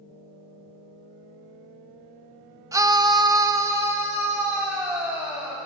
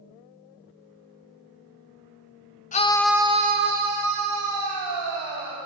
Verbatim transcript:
Oh!